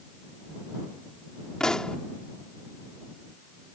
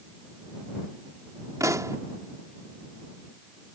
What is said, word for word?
(no speech)